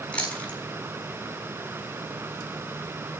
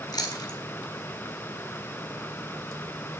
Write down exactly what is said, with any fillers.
(no speech)